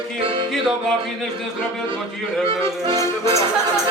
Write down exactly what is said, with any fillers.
Дідо бабі не зробив двотіре.